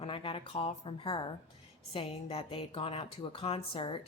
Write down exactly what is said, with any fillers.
when I got a call from her saying that they had gone out to a concert